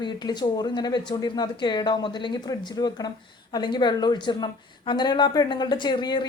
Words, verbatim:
വീട്ടിൽ ചോറ് ഇങ്ങനെ വെച്ചുകൊണ്ടിരുന്നാൽ അത് കേടാവും, അതില്ലെങ്കിൽ ഫ്രിഡ്ജിൽ വെക്കണം, അല്ലെങ്കിൽ വെള്ളം ഒഴിച്ചിടണം. അങ്ങനെയുള്ള ആ പെണ്ണുങ്ങളുടെ ചെറിയ